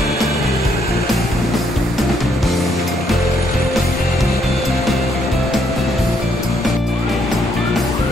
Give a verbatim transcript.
(no speech)